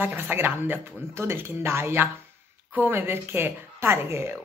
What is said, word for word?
la casa grande appunto del Tendaia, come perché pare che